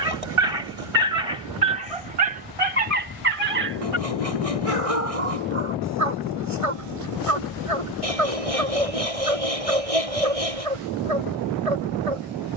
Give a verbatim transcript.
(no speech)